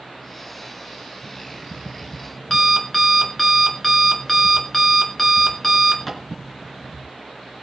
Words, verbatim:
(no speech)